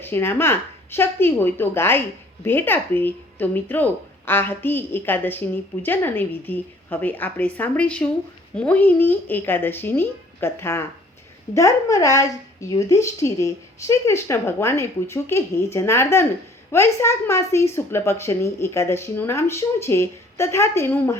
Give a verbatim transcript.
દક્ષિણામાં શક્તિ હોય તો ગાય ભેટ આપવી. તો મિત્રો, આ હતી એકાદશીની પૂજન અને વિધિ. હવે આપણે સાંભળીશું મોહિની એકાદશીની કથા. ધર્મરાજ યુધિષ્ઠિરે શ્રી કૃષ્ણ ભગવાને પૂછ્યું કે હે જનાર્દન, વૈશાખ માસી શુક્લ પક્ષની એકાદશીનું નામ શું છે તથા તેનું